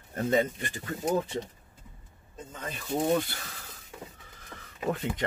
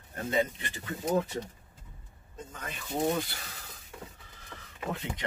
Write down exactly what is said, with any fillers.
And then just a quick water with my hose washing cap.